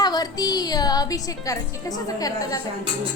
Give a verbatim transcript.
वरती अभिषेक करायची कशाचं करता जातं?